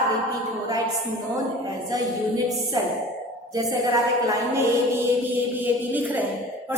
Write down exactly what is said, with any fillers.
epithorites known as a unit cell। जैसे अगर आप एक लाइन में A B A B A B A B लिख रहे हैं और